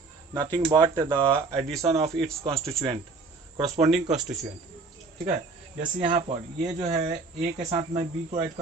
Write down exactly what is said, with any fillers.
nothing but the addition of its constituent, corresponding constituent। ठीक है, जैसे यहाँ पर ये जो है ए के साथ मैं बी को ऐड